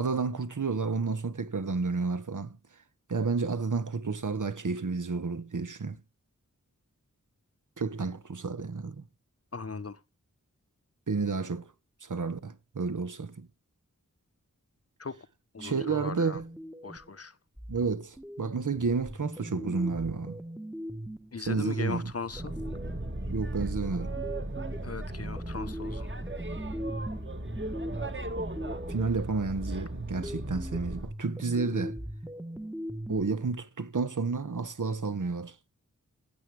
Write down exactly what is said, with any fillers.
Adadan kurtuluyorlar, ondan sonra tekrardan dönüyorlar falan. Ya bence adadan kurtulsalar daha keyifli bir dizi olurdu diye düşünüyorum. Kökten kurtulsalar en azından. Anladım. Beni daha çok sarardı öyle olsa. Çok uzatıyorlar Şeylerde ya. Boş boş. evet. Bak mesela Game of Thrones da çok uzun galiba. Sen İzledin mi izledin Game of mi? Thrones'u? Yok, ben izlemedim. Evet, Game of Thrones da uzun. Final yapamayan dizi gerçekten sevmeyiz. Bak Türk dizileri de o yapım tuttuktan sonra asla salmıyorlar.